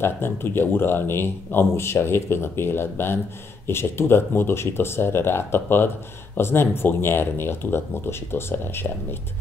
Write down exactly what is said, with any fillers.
tehát nem tudja uralni amúgy se a hétköznapi életben, és egy tudatmódosítószerre rátapad, az nem fog nyerni a tudatmódosítószeren semmit.